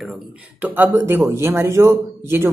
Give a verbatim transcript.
होगी। तो अब देखो ये हमारी जो ये जो